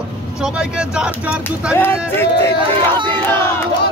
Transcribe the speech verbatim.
সবাইকে যার যার জুতা নিয়ে